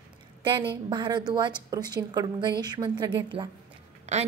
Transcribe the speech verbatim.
त्याने भारद्वाज ऋषींकडून गणेश मंत्र घेतला आणि